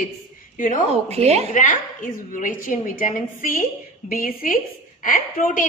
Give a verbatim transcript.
You know, okay. Green gram is rich in vitamin C, B six and protein.